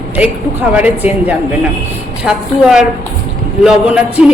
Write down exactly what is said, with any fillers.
একটু খাবারের চেঞ্জ আনবে না। ছাতু আর লবণ আর চিনি